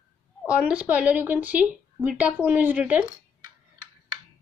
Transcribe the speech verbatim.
On the spoiler you can see Vitaphone is written.